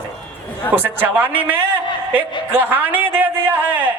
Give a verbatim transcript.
उस जवानी में एक कहानी दे दिया है।